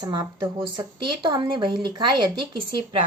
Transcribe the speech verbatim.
समाप्त हो सकती है। तो हमने वही लिखा, यदि किसी